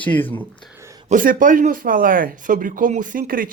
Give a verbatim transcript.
sincretismo. Você pode nos falar sobre como o sincretismo